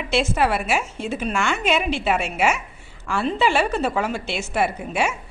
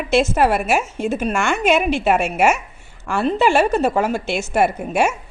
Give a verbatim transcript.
டேஸ்ட்டாக வருங்க. இதுக்கு நான் கேரண்டி தரேங்க. அந்த அளவுக்கு இந்த குழம்பு டேஸ்ட்டாக இருக்குங்க.